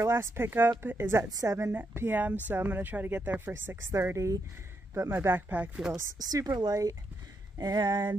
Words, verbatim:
Our last pickup is at seven p m so I'm going to try to get there for six thirty, but my backpack feels super light and